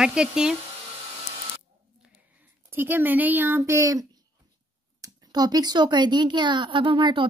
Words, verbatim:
Start करते हैं। ठीक है, मैंने यहाँ पे टॉपिक शो कर दिए कि अब हमारा टॉपिक